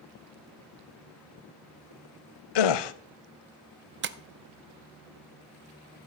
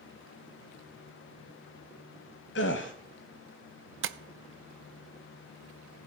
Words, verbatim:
Ugh.